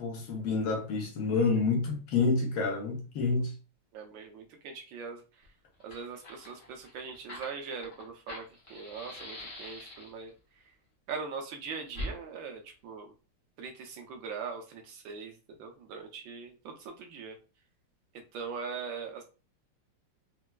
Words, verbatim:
for subindo a pista. Mano, muito quente, cara, muito quente. É, mas muito quente que às, às vezes as pessoas pensam que a gente exagera quando fala que, nossa, muito quente, tudo mais. Cara, o nosso dia a dia é tipo trinta e cinco graus, trinta e seis, entendeu? Durante todo santo dia. Então é. as-